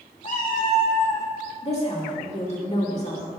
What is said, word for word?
This, however, yielded no result.